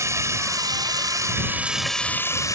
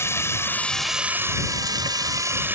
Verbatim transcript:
(no speech)